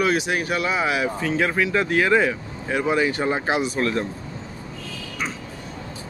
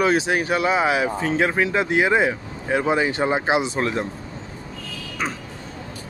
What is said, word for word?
হয়ে গেছে ইনশাআল্লাহ ফিঙ্গারপ্রিন্টটা দিয়ে রে এরপরে ইনশাআল্লাহ কাজে চলে যাব।